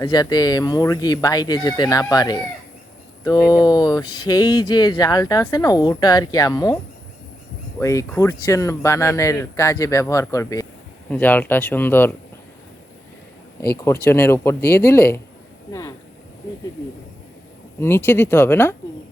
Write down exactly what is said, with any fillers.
যাতে মুরগি বাইরে যেতে না পারে। তো সেই যে জালটা আছে না, ওটা আর কি আম্মু ওই খুরচন বানানোর কাজে ব্যবহার করবে। জালটা সুন্দর এই খুরচনের উপর দিয়ে দিলে না, নিচে দিতে হবে না,